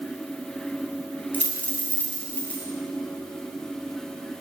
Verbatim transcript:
(no speech)